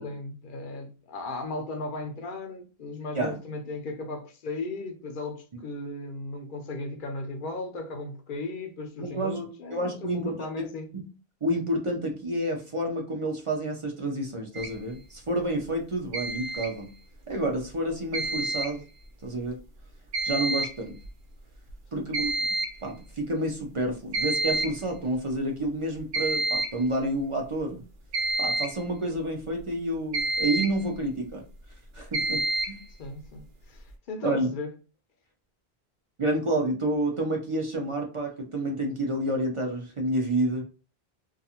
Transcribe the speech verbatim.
tem, eh, há há malta nova a entrar, os mais novos Yeah. também têm que acabar por sair, e depois há outros que não conseguem ficar na ribalta, acabam por cair, depois Mas surgem eu acho, outros. eu É, acho que o o importante, futebol está meio assim. o importante aqui é a forma como eles fazem essas transições, estás a ver? Se for bem feito, tudo bem, impecável. Agora, se for assim meio forçado, estás a ver? Já não gosto tanto. Porque pá, fica meio supérfluo. Vê-se que é forçado, estão a fazer aquilo mesmo para, pá, para mudarem o ator. Pá, façam uma coisa bem feita e eu aí não vou criticar. Sim, sim. Sim, está a Olha, perceber. grande Cláudio, estou- estou-me aqui a chamar, pá, que eu também tenho que ir ali orientar a minha vida.